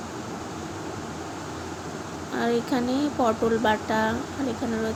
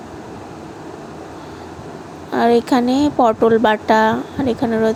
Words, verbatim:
আর এখানে পটল বাটা, আর এখানে রয়েছে